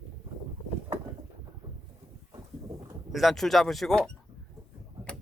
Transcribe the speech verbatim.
일단 줄 잡으시고